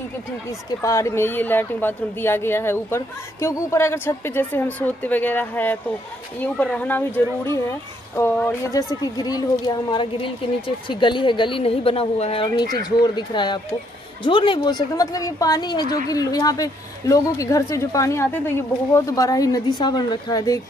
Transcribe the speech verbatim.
ठीक इसके पार में ये लैट्रिन बाथरूम दिया गया है ऊपर, क्योंकि ऊपर अगर छत पे जैसे हम सोते वगैरह है तो ये ऊपर रहना भी ज़रूरी है। और ये जैसे कि ग्रिल हो गया हमारा, ग्रिल के नीचे अच्छी गली है, गली नहीं बना हुआ है और नीचे झोर दिख रहा है आपको। झोर नहीं बोल सकते, मतलब ये पानी है जो कि यहाँ पे लोगों के घर से जो पानी आते हैं तो ये बहुत बड़ा ही नदी सा बन रखा है। देख